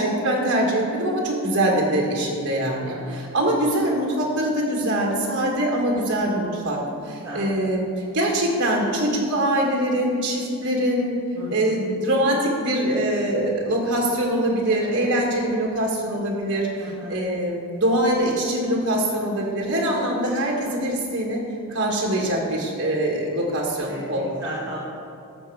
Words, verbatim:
ben tercih etmedim ama çok güzel dedi eşim de yani. Ama güzel, mutfakları da güzel, sade ama güzel bir mutfak. Eee, gerçekten çocuklu ailelerin, çiftlerin, Hı hı. eee, romantik bir, eee, lokasyon olabilir, eğlenceli bir lokasyon olabilir, Hı hı. eee, doğayla iç içe bir lokasyon olabilir. Her anlamda herkesin her isteğini karşılayacak bir, eee, lokasyon Evet, ne bu. güzel.